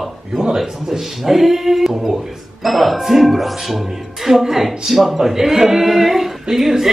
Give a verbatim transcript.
世の中に存在しないと思うわけです。だから全部楽勝に見える。少なくとも一番高い。っていう